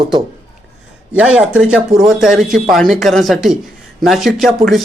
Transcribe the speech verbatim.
होतो। या यात्रेच्या पूर्वतयारीची पाहणी करण्यासाठी नाशिकच्या पोलीस